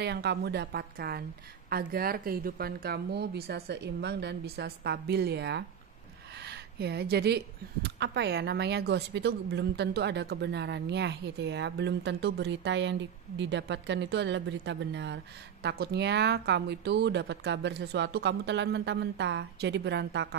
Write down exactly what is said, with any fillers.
yang kamu dapatkan agar kehidupan kamu bisa seimbang dan bisa stabil ya. Ya, jadi apa ya namanya gosip itu belum tentu ada kebenarannya gitu ya. Belum tentu berita yang di, didapatkan itu adalah berita benar. Takutnya kamu itu dapat kabar sesuatu, kamu telan mentah-mentah, jadi berantakan.